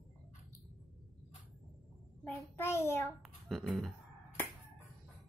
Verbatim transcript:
Bye bye. Mm-mm.